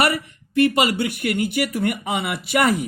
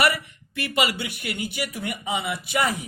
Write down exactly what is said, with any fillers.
Her people वृक्ष के नीचे तुम्हें आना चाहिए।